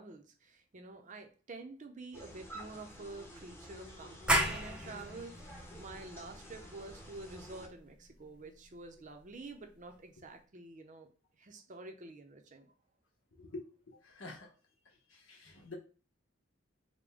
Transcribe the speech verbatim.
travels. You know, I tend to be a bit more of a creature of comfort when I travel. My last trip was to a resort in Mexico, which was lovely, but not exactly, you know, historically enriching. The